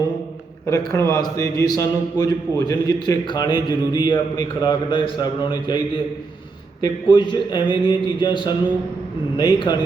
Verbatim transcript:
ਰੱਖਣ ਵਾਸਤੇ ਜੇ ਸਾਨੂੰ ਕੁਝ ਭੋਜਨ ਜਿੱਥੇ ਖਾਣੇ ਜ਼ਰੂਰੀ ਆ, ਆਪਣੀ ਖੁਰਾਕ ਦਾ ਹਿੱਸਾ ਬਣਾਉਣੇ ਚਾਹੀਦੇ, ਅਤੇ ਕੁਝ ਐਵੇਂ ਦੀਆਂ ਚੀਜ਼ਾਂ ਸਾਨੂੰ ਨਹੀਂ ਖਾਣੀਆਂ